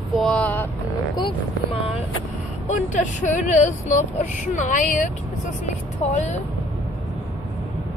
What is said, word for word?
worden. Guckt mal. Und das Schöne ist noch, es schneit. Ist das nicht toll?